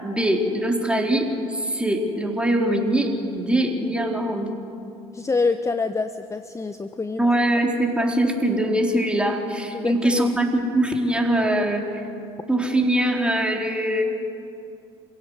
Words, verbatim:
B. l'Australie. C. le Royaume-Uni. D. l'Irlande. Je dirais le Canada, c'est facile, ils sont connus. Ouais, c'est facile, je t'ai donné celui-là. Une question facile pour finir, euh, pour finir euh, le,